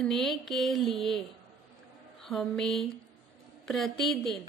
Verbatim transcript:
करने के लिए हमें प्रतिदिन